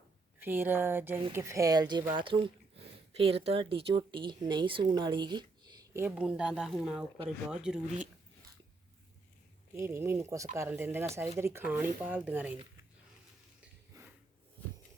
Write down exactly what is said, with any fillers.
ਫਿਰ ਜਿਵੇਂ ਕਿ ਫੈਲ ਜੇ ਬਾਥਰੂਮ, ਫਿਰ ਤੁਹਾਡੀ ਝੋਟੀ ਨਹੀਂ ਸੂਣ ਵਾਲੀ ਗੀ। ਇਹ ਬੂੰਦਾਂ ਦਾ ਹੋਣਾ ਉੱਪਰ ਬਹੁਤ ਜ਼ਰੂਰੀ। ਇਹ ਨਹੀਂ ਮੈਨੂੰ ਕੁਛ ਕਰਨ ਦਿੰਦੀਆਂ, ਸਾਰੀ ਦਿਹਾੜੀ ਖਾਣ ਹੀ ਭਾਲਦੀਆਂ ਰਹਿੰਦੀਆਂ।